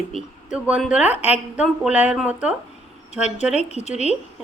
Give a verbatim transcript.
Recipe. তো বন্ধুরা একদম পোলাওয়ের মতো ঝরঝরে খিচুড়ি